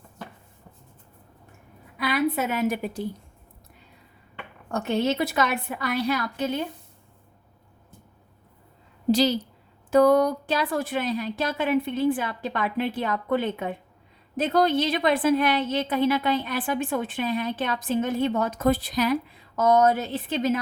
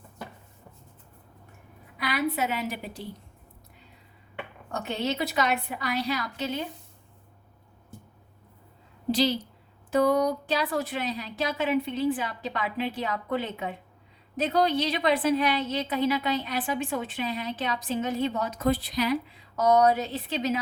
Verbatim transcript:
And serendipity. Okay, ये कुछ cards आए हैं आपके लिए जी। तो क्या सोच रहे हैं, क्या करंट फीलिंग्स है आपके पार्टनर की आपको लेकर? देखो, ये जो पर्सन है ये कहीं ना कहीं ऐसा भी सोच रहे हैं कि आप सिंगल ही बहुत खुश हैं और इसके बिना